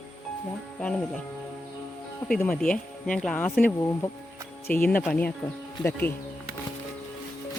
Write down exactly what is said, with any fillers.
കാണുന്നില്ലേ? അപ്പോൾ ഇത് മതിയേ, ഞാൻ ക്ലാസ്സിന് പോകുമ്പം ചെയ്യുന്ന പണിയാക്കുക ഇതൊക്കെ.